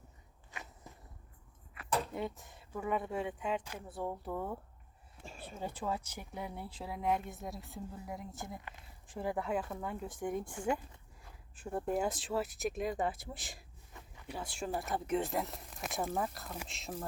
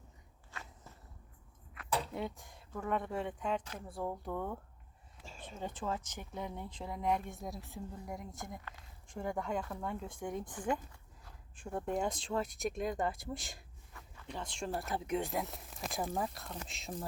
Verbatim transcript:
Evet, buralar böyle tertemiz oldu. Şöyle çuha çiçeklerinin, şöyle nergizlerin, sümbüllerin içini şöyle daha yakından göstereyim size. Şurada beyaz çuha çiçekleri de açmış. Biraz şunlar tabii gözden kaçanlar kalmış şunlar.